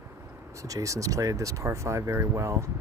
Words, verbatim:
So Jason's played this par five very well.